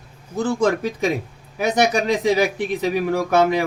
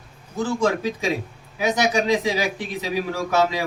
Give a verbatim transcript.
गुरु को अर्पित करें। ऐसा करने से व्यक्ति की सभी मनोकामनाएं